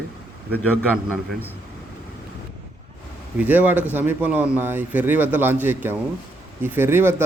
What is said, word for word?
ఇదే జోక్గా అంటున్నాను ఫ్రెండ్స్. విజయవాడకు సమీపంలో ఉన్న ఈ ఫెర్రీ వద్ద లాంచ్ ఎక్కాము. ఈ ఫెర్రీ వద్ద